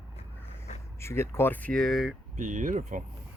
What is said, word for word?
Should get quite a few. Beautiful.